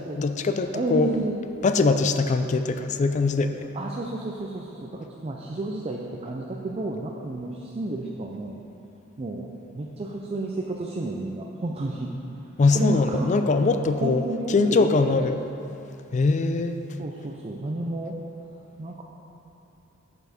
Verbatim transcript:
どっちかというとこう、うん、バチバチした関係というかそういう感じだよね。あ、そうそうそうそうそう。だからまあ非常事態って感じだけど、中にも住んでる人はね、もうめっちゃ普通に生活してるのみんな本当に。あ、そうなんだ。なんかもっとこう緊張感のある。へえー。そうそうそう。何もなんか